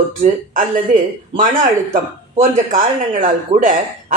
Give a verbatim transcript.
தொற்று அல்லது மன அழுத்தம் போன்ற காரணங்களால் கூட